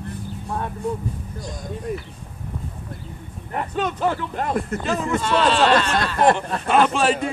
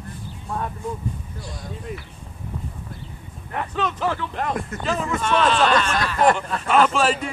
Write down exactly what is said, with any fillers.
My movie. That's what I'm talking about. Get a response I was looking for. I'll play